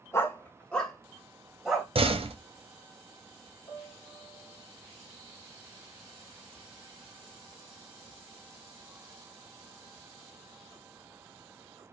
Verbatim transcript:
(no speech)